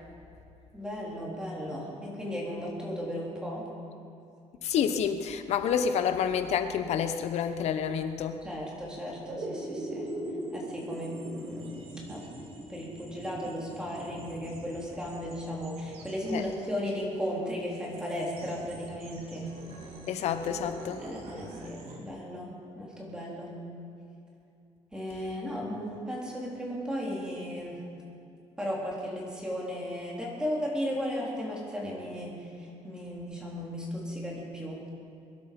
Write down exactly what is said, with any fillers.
Bello, bello. E quindi hai combattuto per un po'? Sì, sì, ma quello si fa normalmente anche in palestra durante l'allenamento. Certo, certo, sì, sì, sì. Eh sì, come mm, ah, per il pugilato e lo sparring, che è quello scambio, diciamo, quelle Eh, simulazioni di incontri che fai in palestra praticamente. esatto, esatto. Eh, eh, sì, bello, molto bello. Eh, no, penso che prima o poi farò qualche lezione. De- devo capire quale arte marziale mi, mi, diciamo, mi stuzzica di più.